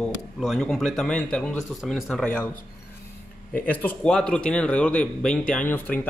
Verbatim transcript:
lo, lo dañó completamente. Algunos de estos también están rayados. Eh, estos cuatro tienen alrededor de veinte años, treinta